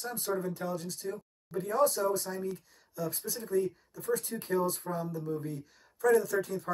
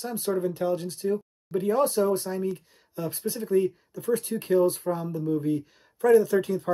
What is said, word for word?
some sort of intelligence to. But he also assigned me uh, specifically the first two kills from the movie Friday the thirteenth Part